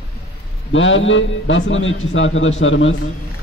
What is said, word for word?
Değerli basın emekçisi arkadaşlarımız,